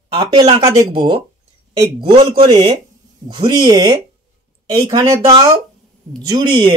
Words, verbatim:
Apple আঁকা দেখব। এই গোল করে ঘুরিয়ে এইখানে দাও, জুড়িয়ে